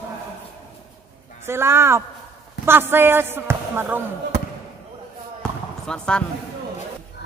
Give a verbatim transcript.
Xe la ba xe mà rung soạn săn